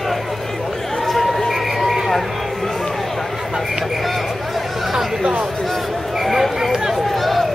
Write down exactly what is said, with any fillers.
看不到，就是。